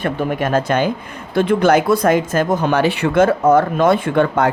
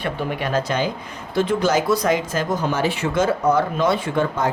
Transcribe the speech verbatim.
शब्दों में कहना चाहें तो जो ग्लाइकोसाइड्स हैं वो हमारे शुगर और नॉन शुगर पार्ट